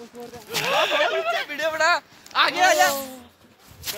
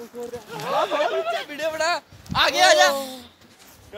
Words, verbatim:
Video बना आगे आ जा।